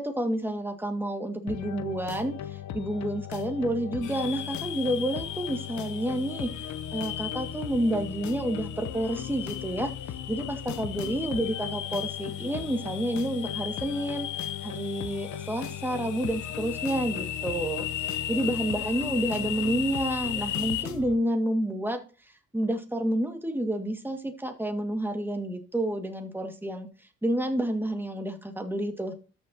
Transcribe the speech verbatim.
Itu kalau misalnya Kakak mau untuk dibumbuan, dibumbuin sekalian boleh juga. Nah, Kakak juga boleh tuh misalnya nih, eee, Kakak tuh membaginya udah per porsi gitu ya. Jadi pas Kakak beli udah di Kakak porsiin, misalnya ini untuk hari Senin, hari Selasa, Rabu, dan seterusnya gitu. Jadi bahan-bahannya udah ada menunya. Nah, mungkin dengan membuat daftar menu itu juga bisa sih Kak, kayak menu harian gitu dengan porsi yang dengan bahan-bahan yang udah Kakak beli tuh.